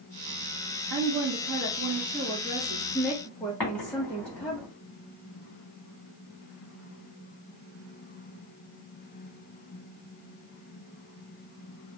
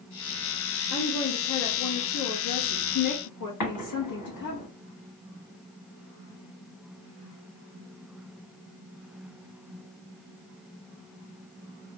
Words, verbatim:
I'm going to Pilot twenty-two address to make the poor thing something to cover.